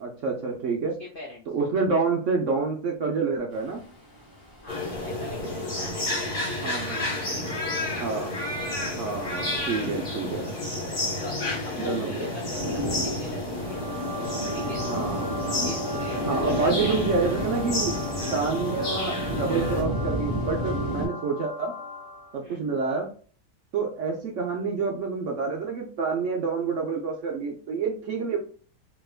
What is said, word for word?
अच्छा अच्छा ठीक है। उसके तो पेरेंट्स। उसने डॉन से डॉन से कर्ज ले रखा है ना। ऐसा नहीं बोल सकते ना। हाँ हाँ हाँ हाँ ठीक है ठीक है। तो अभी हम डन लोग हो गया। ये सब लोग नहीं ले सकते, ठीक है। हाँ ये पूरे हाँ और मतलब बाकी तुम कह रहे थे ना कि तानिया डबल क्रॉस कर गई, बट मैंने सोचा था सब कुछ मिलाया तो ऐसी कहानी जो अपना तुम बता रहे थे ना कि तानिया डॉन को डबल क्रॉस कर गई, तो ये ठीक नहीं